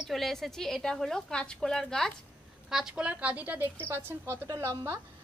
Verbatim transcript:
চলে এসেছি। এটা হলো কাঁচকলার গাছ। কাঁচকলার কাঁদিটা দেখতে পাচ্ছেন কতটা লম্বা,